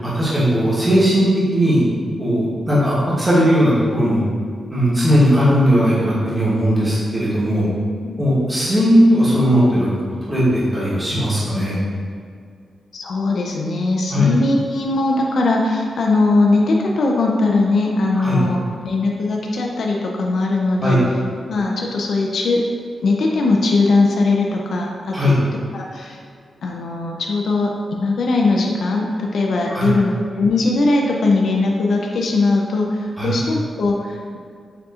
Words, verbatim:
ま、確かにこう精神的にこうなんか圧迫されるようなところも、うん、常にあるんではないかなっていう風に思うんですけれども、こう睡眠とかそういうものっていうのはちゃんと取れてたりはしますかね？そうですね。はい。睡眠もだから、あの、寝てたと思ったらね、あはい。の、連絡が来ちゃったりとかもあるので、はい。まあ、ちょっとそういうちゅう寝てても中断されるとか、あと、はい。例えば、あの、ちょうど今ぐらいの時間、例えばはい。夜のじゅうにじぐらいとかに連絡が来てしまうと、どはい。うしてもこう